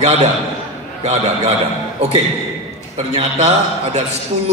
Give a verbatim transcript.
Gak ada, gak ada, gak ada. Oke, ternyata ada sepuluh